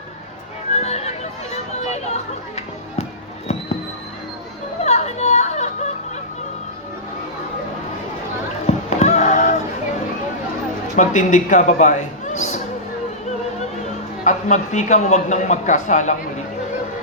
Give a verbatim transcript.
Magtindig ka, babae. At magtikang huwag nang magkasalang muli.